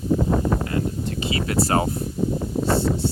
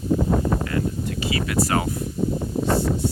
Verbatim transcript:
and to keep itself